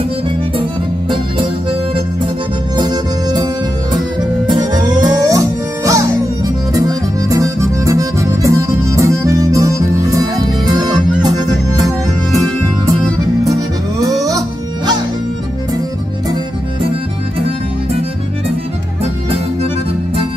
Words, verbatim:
(no speech)